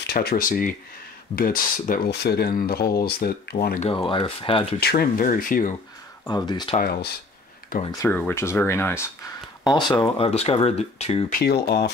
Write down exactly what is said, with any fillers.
Tetris-y bits that will fit in the holes that want to go. I've had to trim very few of these tiles going through, which is very nice. Also, I've discovered to peel off